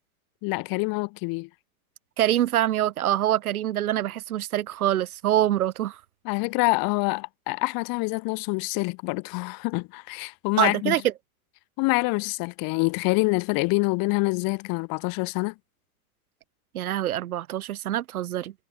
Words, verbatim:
لا، كريم هو الكبير. كريم فهمي هو اه هو كريم ده اللي انا بحسه مش سالك خالص، هو ومراته. على فكرة هو احمد فهمي ذات نفسه مش سالك برضه. هم اه ده عيلة كده مش كده. هم عيلة مش سالكة. يعني تخيلي ان الفرق بينه وبين هنا الزاهد كان اربعتاشر سنة. يا لهوي، اربعتاشر سنة؟ بتهزري؟